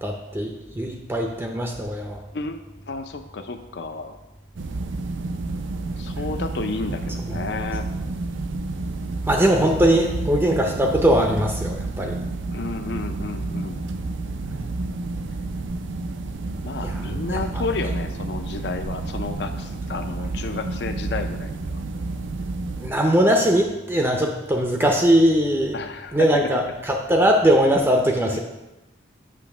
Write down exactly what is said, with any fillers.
たっていっぱい言ってました親は。うん、あ、そっかそっか。そうだといいんだけどね。まあでも本当に大喧嘩したことはありますよ、やっぱり。うんうんうんうん。まあみんな通るよね、その時代は、その学あの中学生時代ぐらい。なんもなしにっていうのはちょっと難しいね、なんか買ったなって思います、あの時の